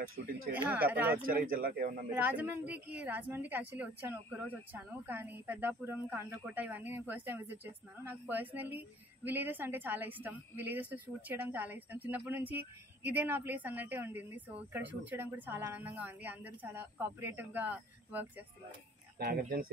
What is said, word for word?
రాజమండ్రికి రాజమండ్రికి యాక్చువల్లీ వచ్చాను, ఒక్కరోజు వచ్చాను. కానీ పెద్దాపురం, కాండ్రకోట ఇవన్నీ నేను ఫస్ట్ టైం విజిట్ చేస్తున్నాను. నాకు పర్సనల్లీ విలేజెస్ అంటే చాలా ఇష్టం, విలేజెస్లో షూట్ చేయడం చాలా ఇష్టం. చిన్నప్పటి నుంచి ఇదే నా ప్లేస్ అన్నట్టే ఉండింది. సో ఇక్కడ షూట్ చేయడం కూడా చాలా ఆనందంగా ఉంది. అందరూ చాలా కోఆపరేటివ్గా వర్క్ చేస్తున్నారు.